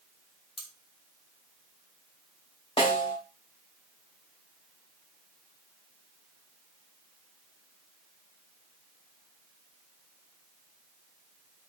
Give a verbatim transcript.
(no speech)